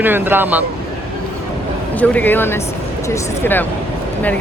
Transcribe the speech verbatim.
Nu är en drama. Gjorde grejernas till sitt skräm.